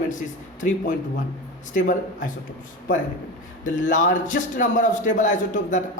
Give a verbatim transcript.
is three point one stable isotopes per element. The largest number of stable isotopes that